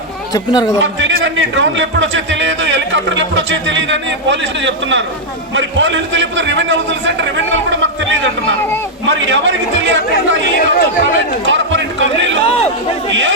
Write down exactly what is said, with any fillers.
చెప్తున్నారు కదా, తెలియదండి. డ్రోన్లు ఎప్పుడు వచ్చే తెలియదు, హెలికాప్టర్లు ఎప్పుడు వచ్చే తెలియదు అని పోలీసులు చెప్తున్నారు. మరి పోలీసులు తెలియదు, రెవెన్యూ తెలుసు అంటే రెవెన్యూ కూడా మాకు తెలియదు అంటున్నారు. మరి ఎవరికి తెలియకుండా ఈ రోజు ప్రైవేట్ కార్పొరేట్ కంపెనీలు